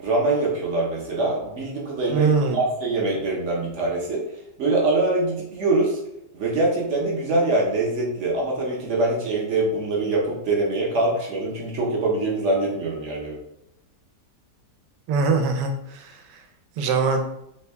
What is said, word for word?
Ramen yapıyorlar mesela. Bildiğim kadarıyla en iyi Hımm. Asya yemeklerinden bir tanesi. Böyle ara ara gidip yiyoruz ve gerçekten de güzel yani lezzetli ama tabii ki de ben hiç evde bunları yapıp denemeye kalkışmadım çünkü çok yapabileceğimi zannetmiyorum yani. Hı hı, hı hı. Ramen.